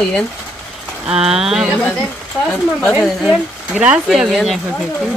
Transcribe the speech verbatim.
Bien. Ah, gracias, doña Josefina.